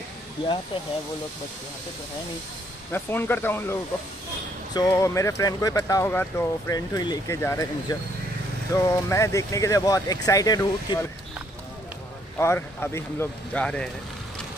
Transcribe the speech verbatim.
यहाँ पे है वो लोग, बस यहाँ पे तो है नहीं। मैं फ़ोन करता हूँ उन लोगों को। सो so, मेरे फ्रेंड को ही पता होगा, तो फ्रेंड ही लेके जा रहे हैं मुझे। तो so, मैं देखने के लिए बहुत एक्साइटेड हूँ कि और अभी हम लोग जा रहे हैं